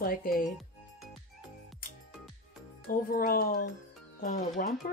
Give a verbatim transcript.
like a overall uh, romper.